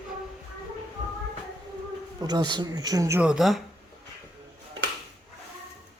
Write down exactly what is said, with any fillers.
Burası üçüncü oda.